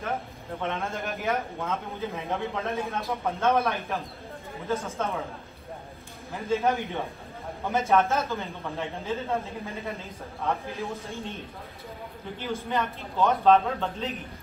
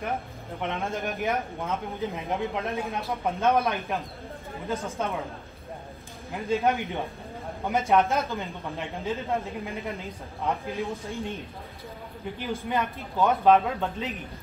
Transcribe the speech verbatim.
तो फलाना जगह गया, वहाँ पे मुझे महंगा भी पड़ रहा है, लेकिन आपका पंद्रह वाला आइटम मुझे सस्ता पड़ रहा है। मैंने देखा वीडियो आपका, और मैं चाहता तो मैं इनको पंद्रह आइटम दे देता, लेकिन मैंने कहा नहीं सर, आपके लिए वो सही नहीं है, क्योंकि उसमें आपकी कॉस्ट बार बार बदलेगी।